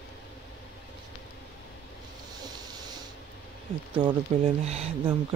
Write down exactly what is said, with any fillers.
एक तो ऑटो पे लेने दम